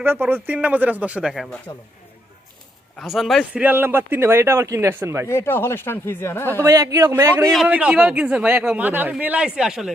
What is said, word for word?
পরবর্তী তিন নাম্বার যেটা দর্শক দেখাই আমরা। চলো হাসান ভাই সিরিয়াল নাম্বার তিন ভাই, এটা আবার কিনে আসছেন ভাই, এটা হলস্টাইন ফ্রিজিয়ান। হ্যাঁ তো ভাই একই রকম, একই ভাবে কিভাবে কিনছেন ভাই? একরকম মানে আমি মেলাইছি আসলে